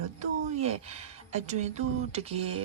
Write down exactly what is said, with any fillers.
သူ့ရဲ့အတွင်သူတကယ်